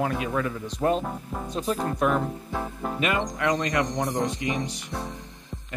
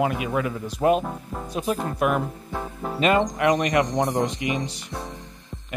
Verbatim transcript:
want to get rid of it as well. So click confirm. Now I only have one of those games.